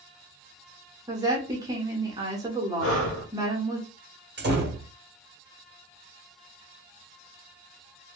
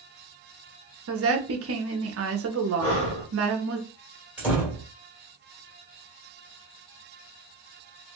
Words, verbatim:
Cosette became, in the eyes of the law, Mademoiselle